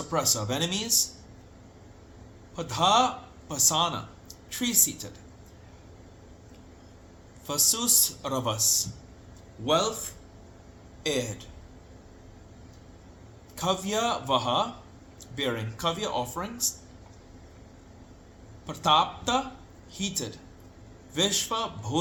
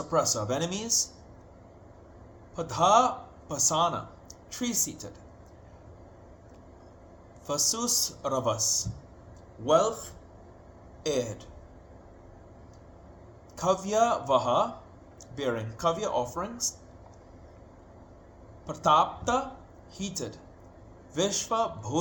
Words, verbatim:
oppressor of enemies. Padhapasana, tree-seated. Vasusravas, wealth, heired. Kavya vaha, bearing kavya offerings. Pratapta, heated. Vishva